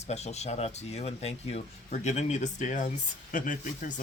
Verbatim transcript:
special shout out to you, and thank you for giving me the stands. And I think there's a